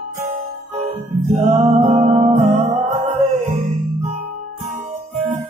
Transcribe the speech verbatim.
Darling,